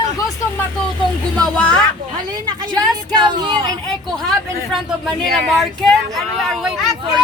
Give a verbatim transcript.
Gustong matutong gumawa? Just come here in Eco Hub in front of Manila Market and we are waiting for you.